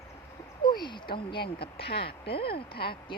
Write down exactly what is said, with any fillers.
อุ้ยต้องแย่งกับทากเด้อทากเยอะ